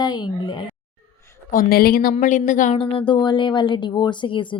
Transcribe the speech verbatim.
എങ്കിൽ ഒന്നല്ലെങ്കിൽ നമ്മൾ ഇന്ന് കാണുന്നത് പോലെ വല്ല ഡിവോഴ്സ് കേസ്